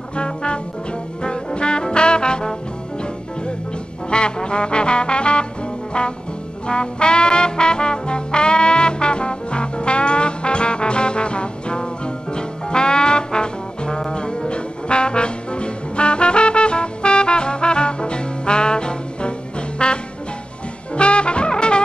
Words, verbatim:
(no speech)